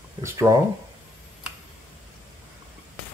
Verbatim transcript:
It's strong.